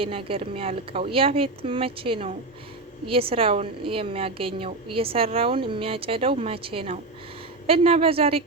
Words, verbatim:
ነገር የሚያልቀው? ያፌት መቼ ነው የስራውን የሚያገኘው? የሰራውን የሚያጨደው መቼ ነው? እና በዛሬ